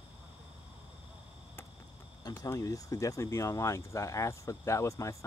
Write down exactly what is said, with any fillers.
I'm telling you, this could definitely be online because I asked for, that was my sign.